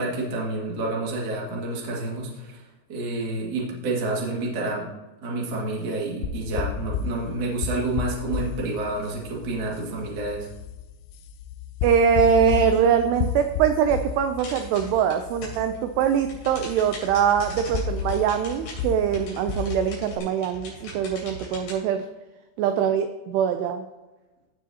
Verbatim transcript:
para que también lo hagamos allá cuando nos casemos. Eh, y pensaba solo invitar a, a mi familia y, y ya, no, no, me gusta algo más como en privado, no sé qué opina tu familia de eso. Eh, realmente pensaría que podemos hacer dos bodas, una en tu pueblito y otra de pronto en Miami, que a mi familia le encanta Miami, entonces de pronto podemos hacer la otra boda ya.